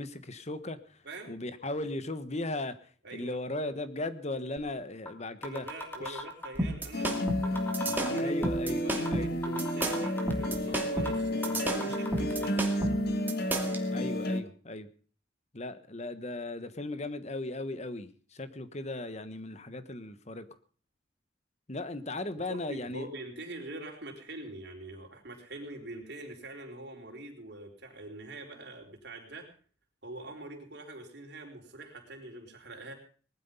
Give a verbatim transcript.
مسك الشوكة فاهم؟ وبيحاول يشوف بيها اللي ايوه ورايا ده بجد ولا انا بعد كده. ولا ولا ده خيال انا. ايوه ايوه ايوه ده شركة ايوه ايوه ايوه. لا لا، ده ده فيلم جامد قوي قوي قوي، شكله كده يعني من الحاجات الفارقة. لا انت عارف بقى هو انا بي هو يعني. بينتهي غير احمد حلمي، يعني هو احمد حلمي بينتهي ان فعلا هو مريض وبتاع، النهايه بقى بتاعت ده هو اه مريض وكل حاجه، بس ليه نهايه مفرحه تانية غير مش هحرقها.